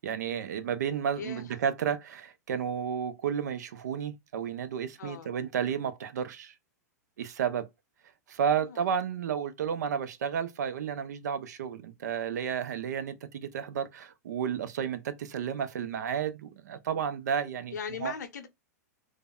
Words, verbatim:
يعني ما بين م ياه! الدكاترة كانوا كل ما يشوفوني أو ينادوا اسمي، آه. "طَب أنت ليه ما بتحضرش، إيه السبب؟" آه. فطبعًا لو قُلت لهم أنا باشتغل، فيقول لي: "أنا ما ليش دعوة بالشغل، أنت ليّا ليّا إن أنت تيجي تحضر والأسايمنتات تسلِّمها في الميعاد." و طبعًا ده يعني يعني هو معنى كده